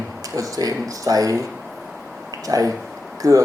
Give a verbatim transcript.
เกษมใสใจเกื้อ